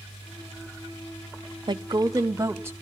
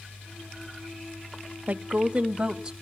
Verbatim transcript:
Like golden boat